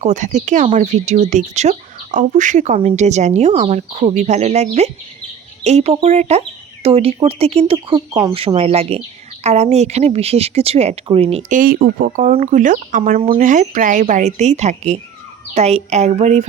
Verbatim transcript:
কোথা থেকে আমার ভিডিও দেখছো অবশ্যই কমেন্টে জানিও, আমার খুবই ভালো লাগবে। এই পকোড়াটা তৈরি করতে কিন্তু খুব কম সময় লাগে, আর আমি এখানে বিশেষ কিছু অ্যাড করিনি। এই উপকরণগুলো আমার মনে হয় প্রায় বাড়িতেই থাকে, তাই একবারই